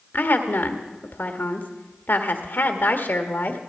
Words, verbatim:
"I have none," replied Hans. "Thou hast had thy share of life.